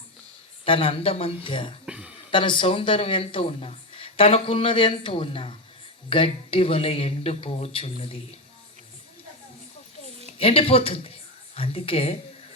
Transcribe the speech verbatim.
తన అందమంత, తన సౌందర్యం ఎంత ఉన్నా, తనకున్నది ఎంత ఉన్నా గడ్డి వలె ఎండిపోచున్నది, ఎండిపోతుంది. అందుకే